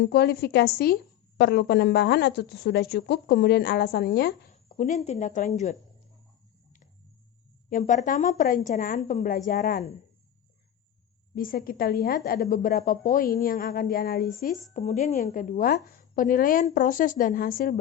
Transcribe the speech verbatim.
Kualifikasi, perlu penambahan atau sudah cukup, kemudian alasannya, kemudian tindak lanjut. Yang pertama, perencanaan pembelajaran. Bisa kita lihat ada beberapa poin yang akan dianalisis. Kemudian yang kedua, penilaian proses dan hasil